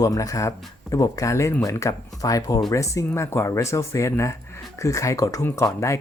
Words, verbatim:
รวมนะครับระบบการเล่นเหมือนกับ Fire Pro Racing มากกว่า WrestleFace นะคือใครกดทุ่มก่อนได้